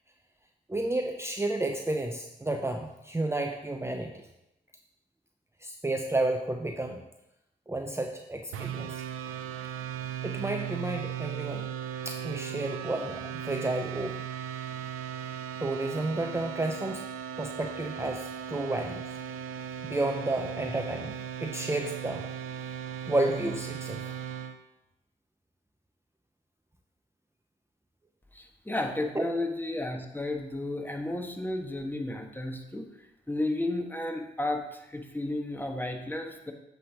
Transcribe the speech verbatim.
We need shared experience that uh, unite humanity. Space travel could become one such experience. It might remind everyone we share one fragile hope, tourism that uh, transforms perspective has true values beyond the entertainment. It shapes the worldviews itself. Yeah, technology aspect, the emotional journey matters too. Living on Earth, it feeling a weightless.